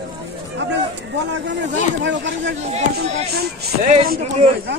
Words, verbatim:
আপনি বলা ভাই ওখানে যে গঠন করছেন